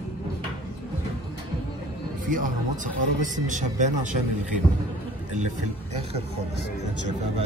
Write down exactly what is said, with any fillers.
في اهرامات سقارة بس مش هتبان عشان الغيمة اللي في الاخر خالص. انت شايفاها بقى